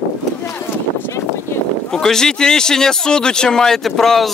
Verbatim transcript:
Покажіть рішення суду, чи маєте право